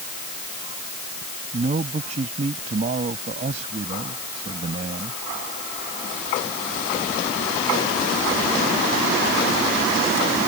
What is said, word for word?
No butcher's meat tomorrow for us, widow, said the man.